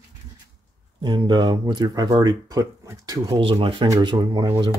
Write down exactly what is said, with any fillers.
And uh, with your, I've already put like two holes in my fingers when, when I wasn't